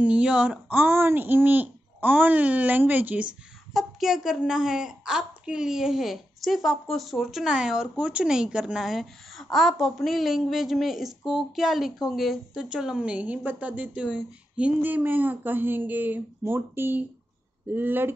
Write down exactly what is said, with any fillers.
Your on Emmy on languages. अब क्या करना है, आपके लिए है, सिर्फ आपको सोचना है और कुछ नहीं करना है। आप अपनी लैंग्वेज में इसको क्या लिखोगे, तो चलो मैं ही बता देती हूँ। हिंदी में कहेंगे मोटी लड़की